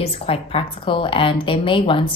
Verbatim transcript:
is quite practical, and they may want